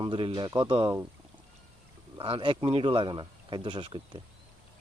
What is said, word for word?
আলহামদুলিল্লাহ, কত আর এক মিনিটও লাগে না খাদ্য শেষ করতে।